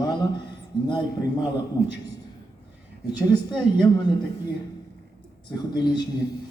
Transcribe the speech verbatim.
і навіть приймала участь. І через те є в мене такі психоделічні